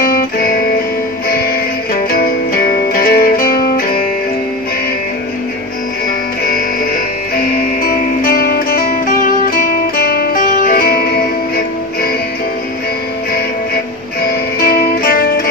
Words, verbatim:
(no speech)